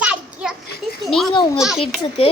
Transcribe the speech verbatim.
நீங்கள் உங்கள் கிட்ஸுக்கு